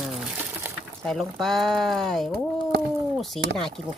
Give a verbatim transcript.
ใส่ลงไปโอ้สีน่ากิน